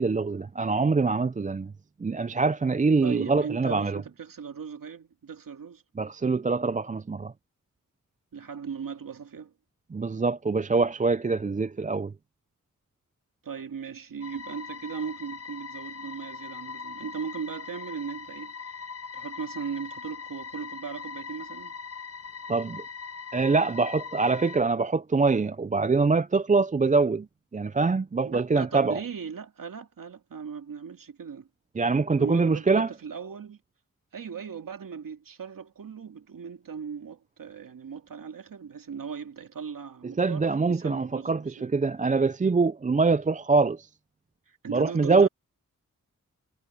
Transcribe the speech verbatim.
للغز ده، انا عمري ما عملته زي الناس، انا مش عارف انا ايه طيب الغلط اللي انت انا مش بعمله. انت بتغسل الرز؟ طيب بتغسل الرز بغسله ثلاثة أربعة خمس مرات لحد ما الميه تبقى صافيه؟ بالظبط، وبشوح شويه كده في الزيت في الاول. طيب ماشي، يبقى انت كده ممكن بتكون بتزود له الميه زياده عن اللزوم. انت ممكن بقى تعمل ان انت ايه، تحط مثلا، بتحط له كو- كل كوبايه على كوبايتين مثلا. طب آه لا، بحط على فكره، انا بحط ميه وبعدين الميه بتخلص وبزود، يعني فاهم، بفضل كده لا طب متابعه. ليه، لا لا لا ما بنعملش كده. يعني ممكن تكون دي الميه بتحط المشكله. في الاول، ايوه ايوه، وبعد ما بيتشرب كله بتقوم انت موط يعني موط عليه على الاخر، بحيث ان هو يبدا يطلع بخار تصدق ممكن، انا يسيح ما الرز فكرتش في نفسه. كده، انا بسيبه الميه تروح خالص، انت بروح هتفضل مزود.